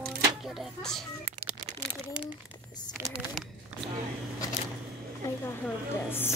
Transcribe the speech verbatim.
really good at getting this for her. I got her this.